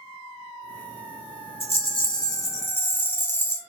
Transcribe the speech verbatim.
(no speech)